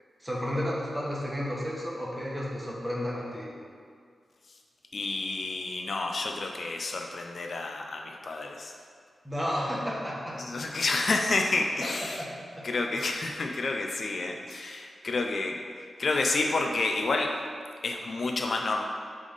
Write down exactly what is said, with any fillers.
Sorprender a tus padres teniendo sexo o que ellos te sorprendan a ti. Y no, yo creo que sorprender a, a mis padres. No. creo que creo que sí, eh. Creo que creo que sí porque igual es mucho más normal.